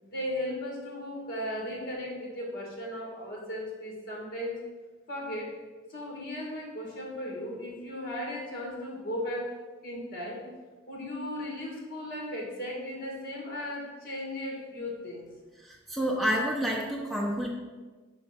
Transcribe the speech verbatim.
They help us to uh, reconnect with a version of ourselves we sometimes forget. So here's my question for you. If you had a chance to go back in time, would you relive school life exactly the same or change a few things? So I would like to conclude